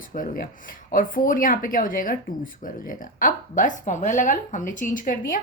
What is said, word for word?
Square हो गया और फोर यहाँ पे क्या हो जाएगा टू स्क्वायर हो जाएगा। अब बस फॉर्मूला लगा लो, हमने चेंज कर दिया।